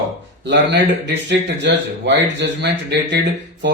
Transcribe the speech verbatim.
Learned District Judge, void judgment dated for